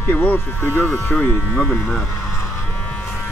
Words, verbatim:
Que vos, estoy yo, Rochoy, no del nada.